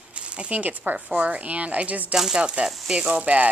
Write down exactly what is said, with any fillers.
I think it's part four, and I just dumped out that big old bag.